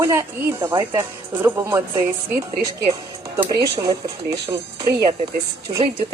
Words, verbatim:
І давайте зробимо цей світ трішки добрішим і теплішим. Приєднуйтесь, чужих дітей.